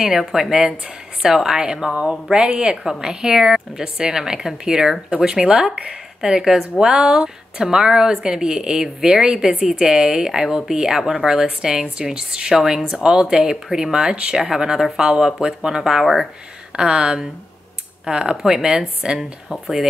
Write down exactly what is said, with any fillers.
An appointment, so I am all ready. I curled my hair. I'm just sitting on my computer. So wish me luck, that it goes well. Tomorrow is going to be a very busy day. I will be at one of our listings doing showings all day pretty much. I have another follow-up with one of our um, uh, appointments, and hopefully they